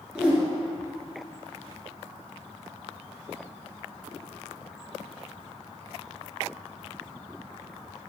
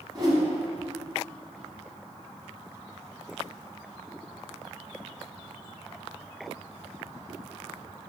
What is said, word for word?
(no speech)